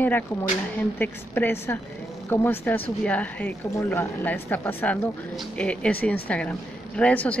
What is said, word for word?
Era como la gente expresa cómo está su viaje, cómo lo, la está pasando, eh, es Instagram. Redes sociales.